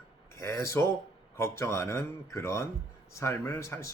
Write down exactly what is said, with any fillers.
계속 걱정하는 그런 삶을 살 수